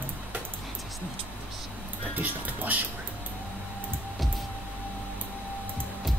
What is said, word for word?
That is not possible. That is not possible.